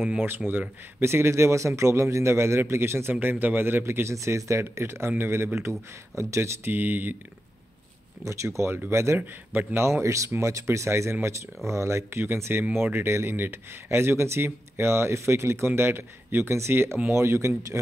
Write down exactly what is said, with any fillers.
more smoother. Basically, there were some problems in the weather application. Sometimes the weather application says that it's unavailable to uh, judge the what you call weather, but now it's much precise and much uh, like you can say more detail in it. As you can see, uh, if I click on that, you can see more, you can uh,